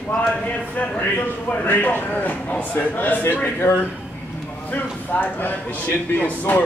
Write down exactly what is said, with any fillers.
Five, hands set, hands up the way. All set, set, turn. Two. It should be a sword.